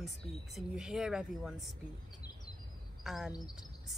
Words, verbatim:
speaks and you hear everyone speak, and